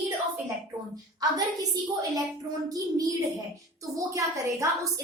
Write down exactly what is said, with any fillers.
need of electron, अगर किसी को इलेक्ट्रॉन की नीड है तो वो क्या करेगा, उस